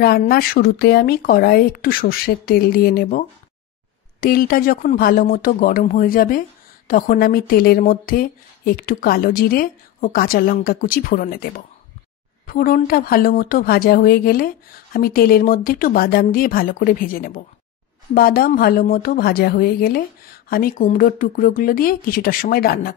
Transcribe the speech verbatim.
রান্নার শুরুতে আমি কড়াইয়ে একটু সর্ষের তেল দিয়ে নেব। তেলটা যখন ভালো মতো গরম হয়ে যাবে তখন আমি তেলের মধ্যে একটু কালো জিরে ও কাঁচা লঙ্কা কুচি ফোড়নে দেব। ফোড়নটা ভালো মতো ভাজা হয়ে গেলে আমি তেলের মধ্যে একটু বাদাম দিয়ে ভালো করে ভেজে নেব। বাদাম ভালো মতো ভাজা হয়ে গেলে আমি কুমড়োর টুকরোগুলো দিয়ে কিছুটা সময় রান্না